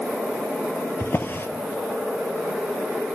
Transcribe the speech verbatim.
(no speech)